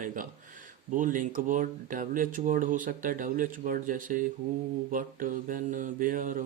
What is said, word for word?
आएगा। वो link word W H word हो सकता है, डब्ल्यू एच वर्ड जैसे हु, व्हाट, व्हेन, वेयर,